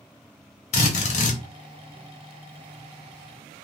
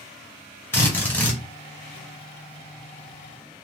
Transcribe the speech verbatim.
(no speech)